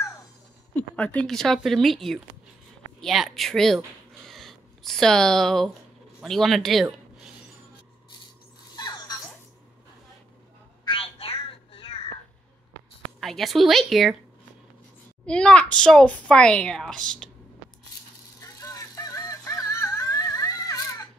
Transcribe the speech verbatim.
I think he's happy to meet you. Yeah, true. So, what do you want to do? I don't know. I guess we wait here. Not so fast.